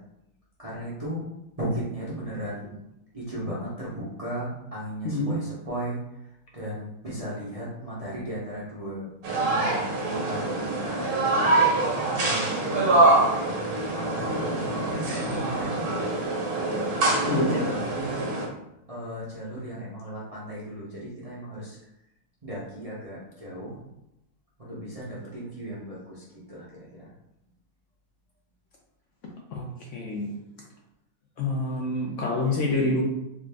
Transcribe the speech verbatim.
Karena itu bukitnya itu beneran hijau banget, terbuka, anginnya sepoi-sepoi, dan bisa lihat matahari di antara dua. Uh, jalur yang emang lewat pantai dulu, jadi kita emang harus daki agak jauh untuk bisa dapetin view yang bagus gitu lah kira-kira. Oke. Okay. Um, kalau misalnya dari